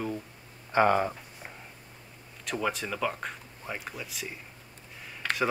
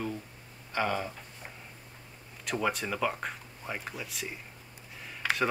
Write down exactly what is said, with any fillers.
uh, to what's in the book. Like, let's see.